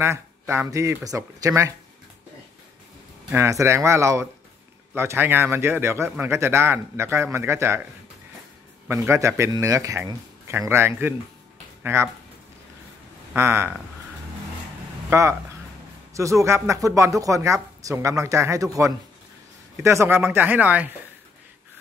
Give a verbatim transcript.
นะตามที่ประสบใช่ไหมอ่าแสดงว่าเราเราใช้งานมันเยอะเดี๋ยวก็มันก็จะด้านแล้วก็มันก็จะมันก็จะเป็นเนื้อแข็งแข็งแรงขึ้นนะครับอ่าก็สู้ๆครับนักฟุตบอลทุกคนครับส่งกำลังใจให้ทุกคนพี่เตอร์ส่งกำลังใจให้หน่อย